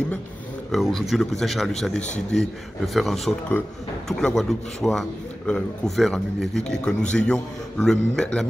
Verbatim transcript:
Euh, Aujourd'hui, le président Charles a décidé de faire en sorte que toute la Guadeloupe soit euh, couverte en numérique et que nous ayons le, la même